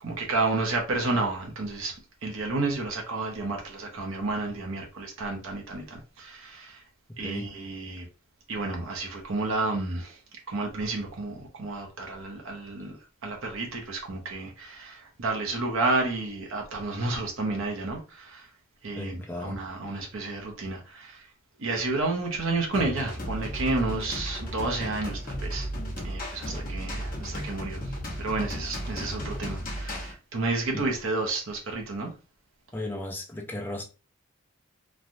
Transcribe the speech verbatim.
como que cada uno se apersonaba. Entonces, el día lunes yo la sacaba, el día martes la sacaba mi hermana, el día miércoles tan, tan y tan y tan. Ok. Y, y bueno, así fue como la, mm, como al principio, como, como adoptar al, al- a la perrita y pues como que darle su lugar y adaptarnos nosotros también a ella, ¿no? Sí, Eh, a claro. una, a una especie de rutina. Y así duramos muchos años con ella, ponle que unos doce años tal vez, eh, pues hasta que, hasta que murió. Pero bueno, ese es, ese es otro tema. Tú me dices que tuviste dos, dos perritos, ¿no? Oye, nomás, ¿de qué raza?